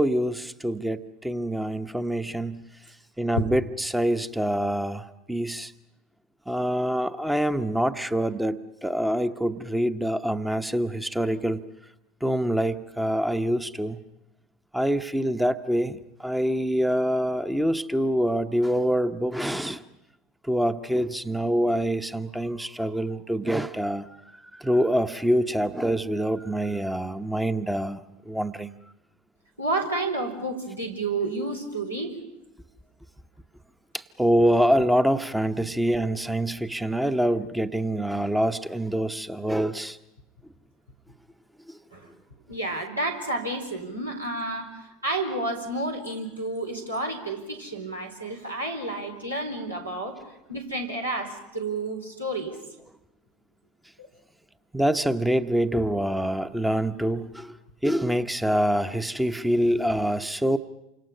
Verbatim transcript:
Used to getting uh, information in a bit-sized uh, piece. Uh, I am not sure that uh, I could read uh, a massive historical tome like uh, I used to. I feel that way. I uh, used to uh, devour books to our kids. Now I sometimes struggle to get uh, through a few chapters without my uh, mind uh, wandering. What kind of books did you use to read? Oh, a lot of fantasy and science fiction. I loved getting uh, lost in those worlds. Yeah, that's amazing. Uh, I was more into historical fiction myself. I like learning about different eras through stories. That's a great way to uh, learn too. It makes uh, history feel uh, so